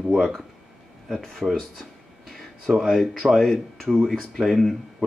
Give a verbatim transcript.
work at first. So I try to explain what